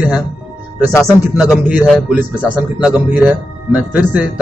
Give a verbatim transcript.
हैं, प्रशासन कितना गंभीर है, पुलिस प्रशासन कितना गंभीर है। मैं फिर से